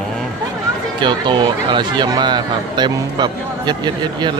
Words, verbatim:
เกียวโตอาราชิยาม่าครับเต็มแบบเย็ดเย็ดเย็ดเย็ดเลย